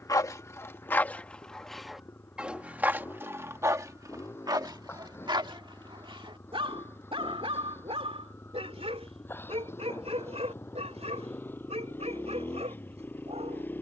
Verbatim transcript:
(no speech)